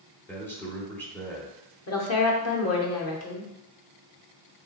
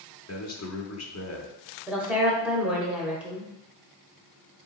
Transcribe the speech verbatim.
That is the river's bed. It'll flare up the morning, I reckon.